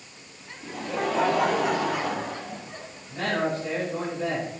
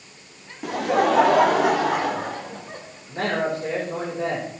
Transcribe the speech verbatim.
Men are upstairs going to bed.